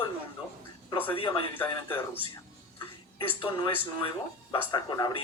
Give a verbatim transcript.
el mundo procedía mayoritariamente de Rusia. Esto no es nuevo, basta con abrir